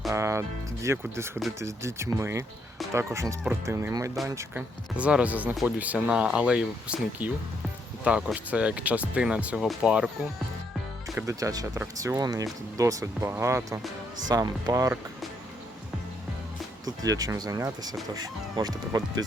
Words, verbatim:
Тут є куди сходити з дітьми, також спортивні майданчики. Зараз я знаходжуся на алеї випускників, також це як частина цього парку. Дитячі атракціони, їх тут досить багато, сам парк. Тут є чим зайнятися, тож можете приходити